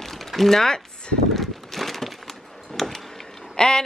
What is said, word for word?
nuts. And